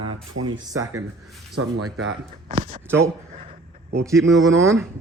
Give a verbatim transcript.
uh, twenty-second, something like that. So we'll keep moving on.